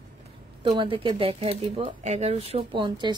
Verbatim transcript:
তোমাদেরকে দেখায় দিব এগারোশো পঞ্চাশ